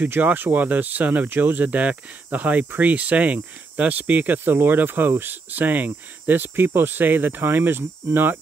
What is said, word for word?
to Joshua the son of Jozadak the high priest, saying, Thus speaketh the Lord of hosts, saying, This people say the time is not